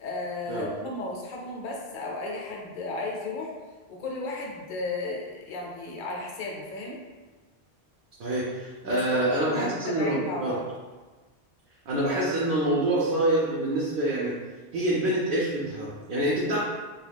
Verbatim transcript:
آه، اه. هم واصحابهم بس او اي حد عايز يروح، وكل واحد آه، يعني على حسابه، فاهم؟ صحيح. بس آه انا فبنبقى بحس انه متجمعين مع اه بعض. انا بحس انه الموضوع صاير بالنسبه يعني، هي البنت ايش بدها يعني، انت بتعرف